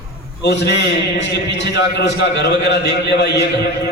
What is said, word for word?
तो उसने उसके पीछे जाकर उसका घर वगैरह देख लिया, भाई ये घर